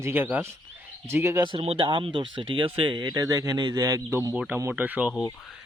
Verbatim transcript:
Zika গাছ, Zika গাছের মধ্যে আম ধরছে, ঠিক আছে। এটা দেখেন এই যে একদম মোটা মোটা সহ